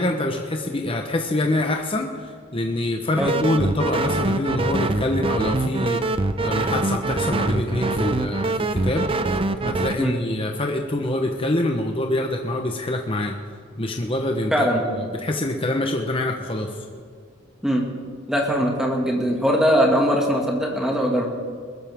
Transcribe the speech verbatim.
انت مش هتحس بيه، هتحس بيها ان هي احسن، لان فرق طول الطبقه مثلا ما بين وهو بيتكلم او لو في حادثه بتحصل ما بين اتنين في الكتاب، هتلاقي ان فرق التون وهو بيتكلم الموضوع بياخدك معاه وبيسحلك معاه، مش مجرد انت فعلا بتحس ان الكلام ماشي قدام عينك وخلاص. امم لا فاهمك فاهمك جدا. الحوار ده انا اول مره اسمع، تصدق انا عايز اجرب.